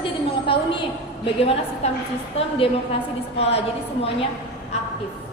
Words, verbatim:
Jadi mau tahu nih bagaimana sistem sistem demokrasi di sekolah. Jadi semuanya aktif.